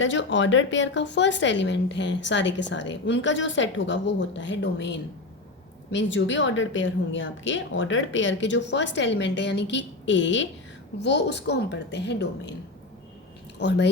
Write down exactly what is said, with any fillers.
का जो order pair का फर्स्ट एलिमेंट है सारे के सारे, उनका जो सेट होगा वो होता है डोमेन। मीन्स जो भी ऑर्डर पेयर होंगे आपके, ऑर्डर पेयर के जो फर्स्ट एलिमेंट है यानी कि ए, वो उसको हम पढ़ते हैं डोमेन। और भाई